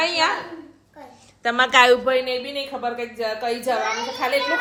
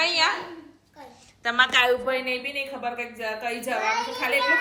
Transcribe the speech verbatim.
અહીંયા તમારે કાયું ભાઈ ને બી નહીં ખબર કઈ કઈ જવાનું છે, ખાલી એટલું